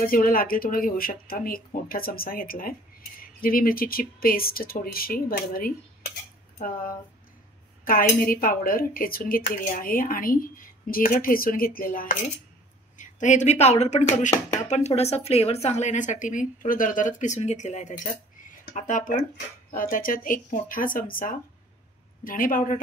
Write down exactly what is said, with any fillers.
जेवढं लागेल तेवढं घेऊ शकता. मी एक मोठा चमचा घेतला आहे. हिरवी मिरचीची पेस्ट थोडीशी भरभरी, काळी मिरी पावडर ठेचून घेतलेली आहे आणि जिरं ठेचून घेतलेलं आहे. तर हे तुम्ही पावडर पण करू शकता, पण थोडंसं फ्लेवर चांगला येण्यासाठी मी थोडं दरदरत पिसून घेतलेलं आहे त्याच्यात. आता आपण त्याच्यात एक मोठा चमचा धणे पावडर